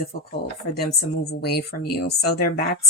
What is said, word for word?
difficult for them to move away from you. So they're back